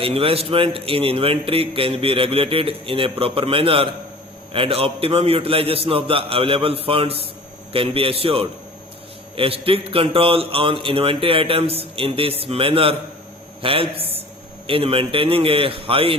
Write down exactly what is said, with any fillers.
Investment in inventory can be regulated in a proper manner and optimum utilization of the available funds can be assured. A strict control on inventory items in this manner helps in maintaining a high